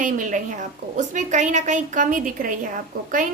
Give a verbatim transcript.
नहीं मिल रही है आपको, उसमें कहीं ना कहीं कमी दिख रही है आपको, कहीं